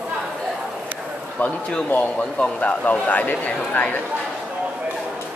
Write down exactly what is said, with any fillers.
Vẫn chưa mòn, vẫn còn tồn tại đến ngày hôm nay đấy.